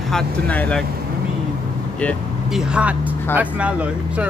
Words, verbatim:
hot tonight. Like, I mean, yeah, it hot. hot. That's not low. Sure,